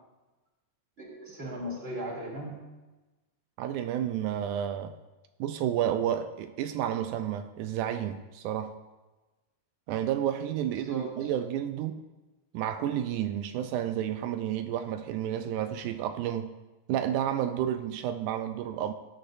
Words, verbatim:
السينما المصرية عادل إمام. عادل إمام آه، بص هو هو اسم على مسمى الزعيم الصراحة. يعني ده الوحيد اللي قدر بالظبط. يغير جلده مع كل جيل، مش مثلا زي محمد هنيدي وأحمد حلمي، الناس اللي ما عرفوش يتأقلموا. لا، ده عمل دور الشاب، عمل دور الأب.